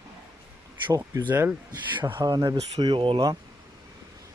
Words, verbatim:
Çok güzel, şahane bir suyu olan